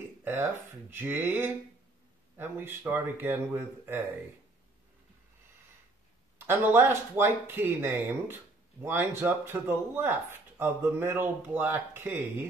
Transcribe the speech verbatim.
F, G, and we start again with A. And the last white key named winds up to the left of the middle black key,